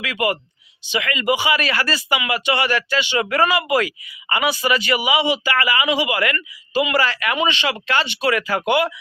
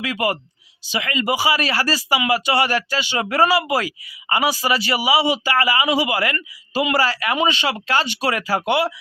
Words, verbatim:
বিপদ। সহিহ বুখারী হাদিস নাম্বার ছয় হাজার চারশো বিরানব্বই। আনাস রাদিয়াল্লাহু তাআলা আনহু বলেন, তোমরা এমন সব কাজ করে থাকো